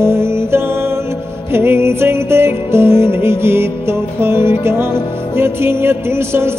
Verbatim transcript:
平靜的對你熱度退減，一天一點相信